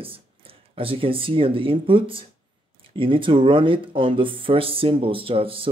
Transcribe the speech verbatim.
As you can see on the input, you need to run it on the first symbols chart. So